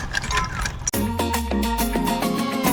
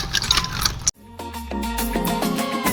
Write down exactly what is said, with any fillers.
(no speech)